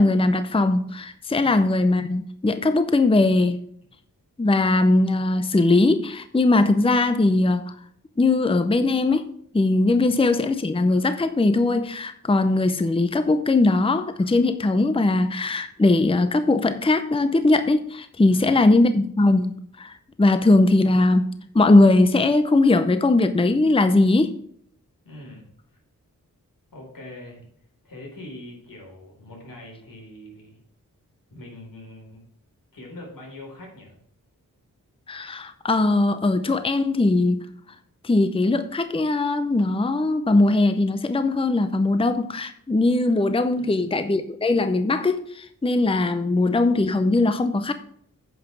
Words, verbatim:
người làm đặt phòng, sẽ là người mà nhận các booking về và ờ, xử lý. Nhưng mà thực ra thì ờ, như ở bên em ấy thì nhân viên sale sẽ chỉ là người dắt khách về thôi, còn người xử lý các booking đó ở trên hệ thống và để ờ, các bộ phận khác ờ, tiếp nhận ấy thì sẽ là nhân viên đặt phòng. Và thường thì là mọi người sẽ không hiểu cái công việc đấy là gì ý. Ừm, ok. Thế thì kiểu một ngày thì mình kiếm được bao nhiêu khách nhỉ? Ờ, ở chỗ em thì thì cái lượng khách ấy, ờ, nó vào mùa hè thì nó sẽ đông hơn là vào mùa đông. Như mùa đông thì tại vì ở đây là miền Bắc ấy nên là mùa đông thì hầu như là không có khách.